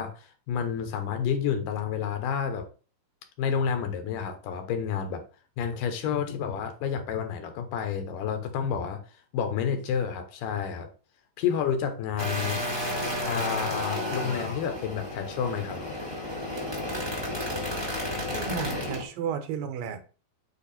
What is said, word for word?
มันสามารถยืดหยุ่นตารางเวลาได้แบบในโรงแรมเหมือนเดิมเนี่ยครับแต่ว่าเป็นงานแบบงาน casual ที่แบบว่าเราอยากไปวันไหนเราก็ไปแต่ว่าเราก็ต้องบอกว่าบอก manager ครับใช่ครับพี่พอรู้จักงานอ่าโรงแรมที่แบบเป็นแบบ casual ไหมครับงานแคชชวลที่โรงแรม